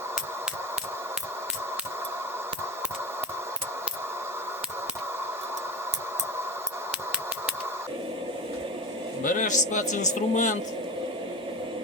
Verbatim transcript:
Береш спецінструмент,